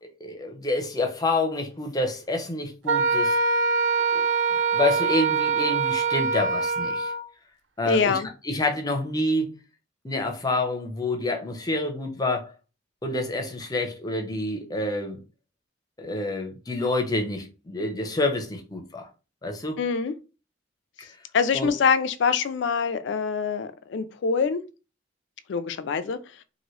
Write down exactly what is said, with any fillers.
Äh, der ist die Erfahrung nicht gut, das Essen nicht gut, das weißt du, irgendwie irgendwie stimmt da was nicht. Ähm, ich Ja. ha ich hatte noch nie 'ne Erfahrung, wo die Atmosphäre gut war und das Essen schlecht oder die, ähm, äh die Leute nicht äh, der Service nicht gut war, weißt du? Mhm. Also, ich muss Und sagen, ich war schon mal, äh, in Polen, logischerweise.